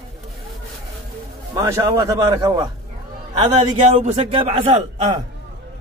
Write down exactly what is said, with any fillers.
ما شاء الله تبارك الله. هذا ذي قالوا مسقى بعسل. اه